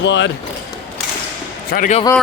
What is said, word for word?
blood. Try to go for